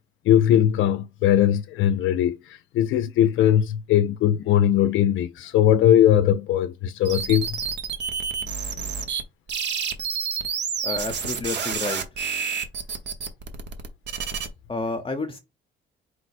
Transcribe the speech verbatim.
You feel calm, balanced, and ready. This is difference a good morning routine makes. So, what are your other points, mister Wasim? Uh, absolutely, you're saying right. Uh, I would